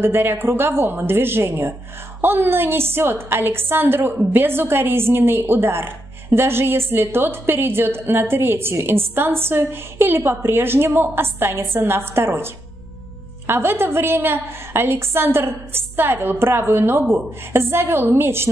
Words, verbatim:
благодаря круговому движению, он нанесет Александру безукоризненный удар, даже если тот перейдет на третью инстанцию или по-прежнему останется на второй. А в это время Александр вставил правую ногу, завел меч